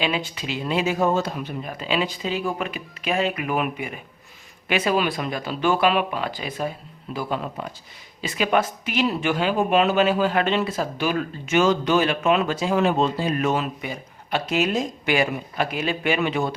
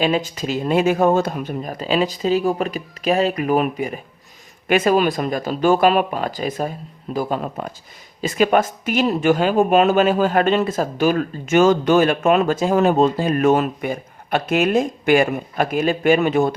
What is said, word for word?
N H three है, नहीं देखा होगा तो हम समझाते हैं। एन एच थ्री के ऊपर क्या है, एक लोन पेयर है। कैसे वो मैं समझाता हूँ। दो कामा पाँच ऐसा है, दो कामा पाँच। इसके पास तीन जो हैं वो बॉन्ड बने हुए हैं हाइड्रोजन के साथ, दो जो दो इलेक्ट्रॉन बचे हैं उन्हें बोलते हैं लोन पेयर। अकेले पेयर में अकेले पेयर में जो होते